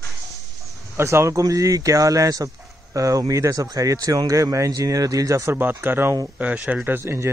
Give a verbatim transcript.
अस्सलाम वालेकुम जी, क्या हाल है सब। उम्मीद है सब खैरियत से होंगे। मैं इंजीनियर अदील जाफ़र बात कर रहा हूँ, शेल्टर्स इंजीनियर